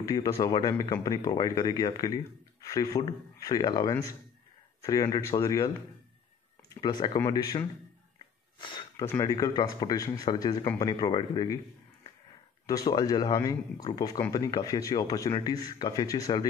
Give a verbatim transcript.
Duty plus over time में company provide करेगी आपके लिए free food, free allowance, three hundred Saudi riyal plus accommodation plus medical transportation, सारी चीज़ें company provide करेगी। दोस्तों अल जलहामी ग्रुप ऑफ कंपनी काफ़ी अच्छी अपॉर्चुनिटीज़, काफ़ी अच्छी सैलरी